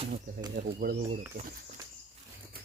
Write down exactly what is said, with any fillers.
उघड उघड होतं.